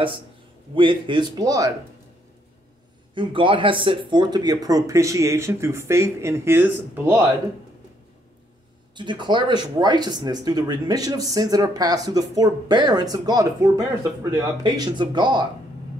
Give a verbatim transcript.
us with his blood, whom God has set forth to be a propitiation through faith in his blood, to declare his righteousness through the remission of sins that are past, through the forbearance of God, the forbearance, the, the uh, patience of God.